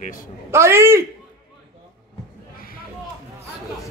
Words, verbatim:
Dai!